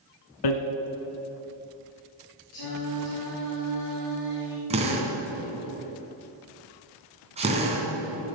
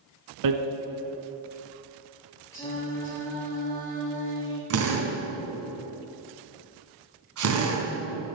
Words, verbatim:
(no speech)